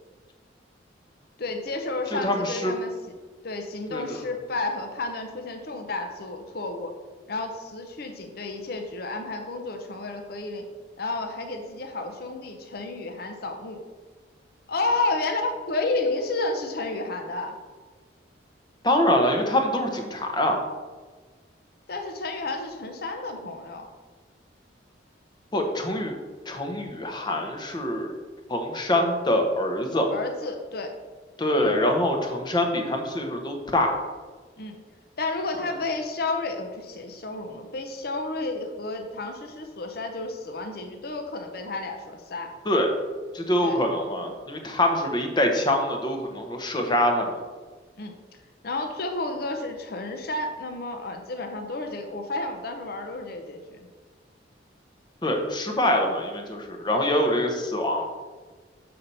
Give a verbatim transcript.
对，接受上级对他们行对行动失败和判断出现重大错错误，然后辞去警队一切职责，安排工作成为了何以琳，然后还给自己好兄弟陈雨涵扫墓。哦，原来何以琳是认识陈雨涵的。当然了，因为他们都是警察呀。但是陈雨涵是陈山的朋友。不，陈雨陈雨涵是程山的儿子。儿子，对。对，然后程山比他们岁数都大。嗯，但如果他被萧睿，我就写萧荣了，被萧睿和唐诗诗所杀，就是死亡结局，都有可能被他俩所杀。对，这都有可能嘛，因为他们是唯一带枪的，都有可能说射杀他们。嗯，然后最后一个是程山，那么啊，基本上都是这个，我发现我们当时玩都是这个结局。对，失败了嘛，因为就是，然后也有这个死亡。